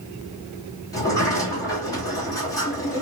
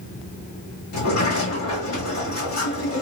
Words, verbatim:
(no speech)